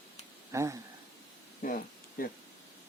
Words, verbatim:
Ah. Yeah. Yeah.